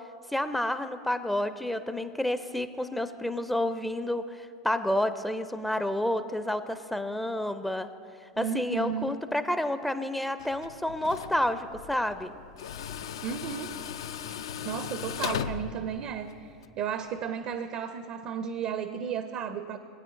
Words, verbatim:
se amarra no pagode. Eu também cresci com os meus primos ouvindo pagode, Sorriso Maroto, Exalta Samba. Assim, uhum. eu curto pra caramba. Pra mim é até um som nostálgico, sabe? Uhum. Nossa, total. Pra mim também é. Eu acho que também traz aquela sensação de alegria, sabe?